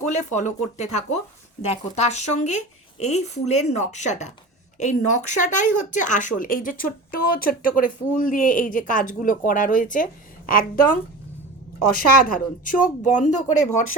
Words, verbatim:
করে ফলো করতে থাকো। দেখো তার সঙ্গে এই ফুলের নকশাটা, এই নকশাটাই হচ্ছে আসল। এই যে ছোট্ট ছোট্ট করে ফুল দিয়ে এই যে কাজগুলো করা রয়েছে, একদম অসাধারণ। চোখ বন্ধ করে ভরসা